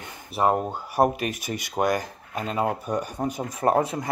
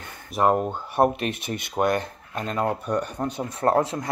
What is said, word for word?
So I'll hold these two square, and then I'll put, once I'm flat, once I'm